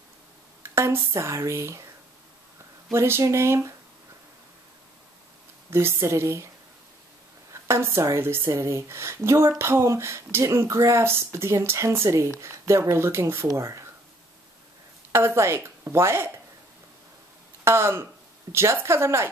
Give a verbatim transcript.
I'm sorry. What is your name? Lucidity. I'm sorry, Lucidity. Your poem didn't grasp the intensity that we're looking for. I was like, what? Um, just because I'm not